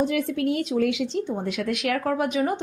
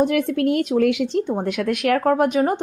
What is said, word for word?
Recipe নিয়ে চলে এসেছি তোমাদের সাথে শেয়ার করবার জন্য।